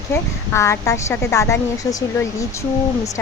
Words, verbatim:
আর তার সাথে দাদা নিয়ে এসেছিল লিচু, মিষ্টার